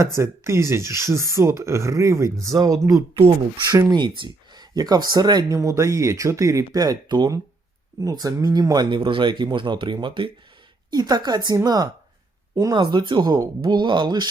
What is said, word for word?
дванадцять тисяч шістсот гривень за одну тонну пшениці, яка в середньому дає чотири-п'ять тонн. Ну, це мінімальний врожай, який можна отримати. І така ціна у нас до цього була лише